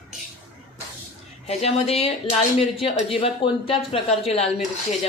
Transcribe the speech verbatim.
ह्याच्यामध्ये लाल मिरची अजिबात कोणत्याच प्रकारची लाल मिरची ह्याच्या